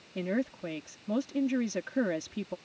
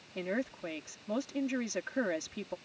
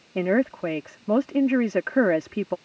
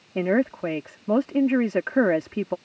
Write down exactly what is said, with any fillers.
In earthquakes, most injuries occur as people